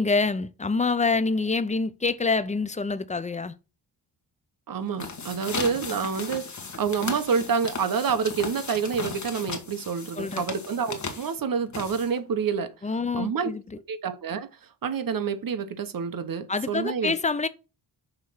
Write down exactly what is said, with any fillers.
நீங்க அம்மாவ நீங்க ஏன் இப்படின்னு கேட்கல அப்படின்னு சொன்னதுக்காகயா? ஆமா. அதாவது நான் வந்து அவங்க அம்மா சொல்ட்டாங்க. அதாவது அவருக்கு என்ன தயக்கம்னா இவகிட்ட நம்ம எப்படி சொல்றது? சொல்றது. அவருக்கு வந்து அவங்க அம்மா சொன்னது தவறுன்னே புரியல. ஓ! அம்மா புரியுது, இப்படி புரியுது. சொல்லிட்டாங்க. ஆனா இத நம்ம எப்படி இவகிட்ட சொல்றது? அதுக்காக சொன்னா இவ பேசாமலே